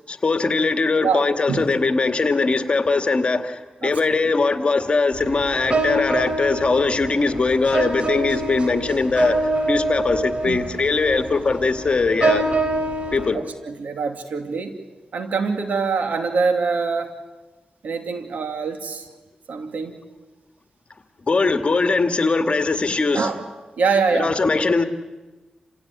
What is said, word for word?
sports related points also they will mention in the newspapers, and the day by day what was the cinema actor or actress, how the shooting is going on, everything is being mentioned in the newspapers. It, it's really helpful for this uh, yeah people. Absolutely, absolutely. And coming to the another uh, anything else, something. Gold gold and silver prices issues Yeah, yeah, are yeah. also mentioned in